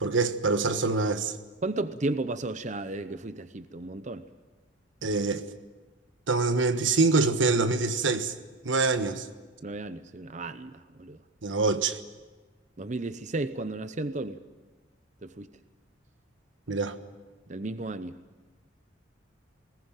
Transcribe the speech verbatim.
porque es para usar solo una vez. ¿Cuánto tiempo pasó ya desde que fuiste a Egipto? Un montón. Eh, estamos en dos mil veinticinco y yo fui en el dos mil dieciséis. Nueve años. Nueve años, sí, una banda, boludo. Una bocha. dos mil dieciséis, cuando nació Antonio, te fuiste. Mirá. Del mismo año.